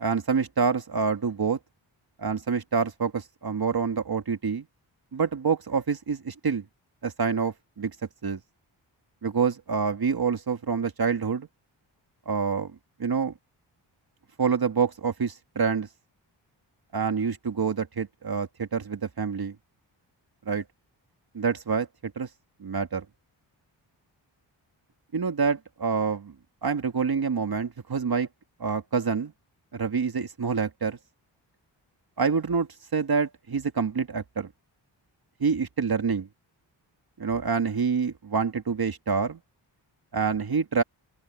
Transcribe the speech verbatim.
and some stars uh, do both, and some stars focus uh, more on the O T T, but box office is still a sign of big success because uh, we also from the childhood, uh, you know, follow the box office trends and used to go the thea- uh, theaters with the family, right? That's why theaters matter. You know that uh, I'm recalling a moment because my uh, cousin Ravi is a small actor. I would not say that he's a complete actor. He is still learning, you know, and he wanted to be a star, and he tried